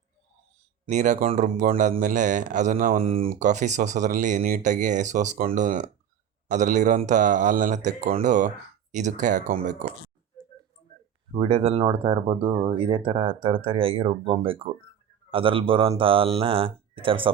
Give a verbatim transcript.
ನೀರು ಹಾಕೊಂಡು ರುಬ್ಕೊಂಡಾದ್ಮೇಲೆ ಅದನ್ನು ಒಂದು ಕಾಫಿ ಸೋಸೋದ್ರಲ್ಲಿ ನೀಟಾಗಿ ಸೋಸ್ಕೊಂಡು ಅದರಲ್ಲಿರೋಂಥ ಹಾಲನ್ನೆಲ್ಲ ತೆಕ್ಕೊಂಡು ಇದಕ್ಕೆ ಹಾಕ್ಕೊಬೇಕು. ವಿಡಿಯೋದಲ್ಲಿ ನೋಡ್ತಾ ಇರ್ಬೋದು, ಇದೇ ಥರ ತರತರಿಯಾಗಿ ರುಬ್ಕೊಬೇಕು. ಅದರಲ್ಲಿ ಬರೋವಂಥ ಹಾಲನ್ನ ಈ ಥರ ಸಪ್